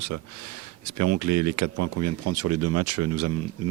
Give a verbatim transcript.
Espérons que les, les quatre points qu'on vient de prendre sur les deux matchs nous amènent